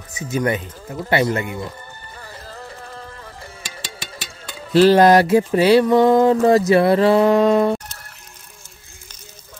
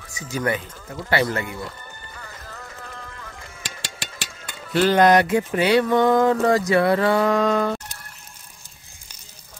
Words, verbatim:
सीझी ताको टाइम लागिवो लागे प्रेम नजर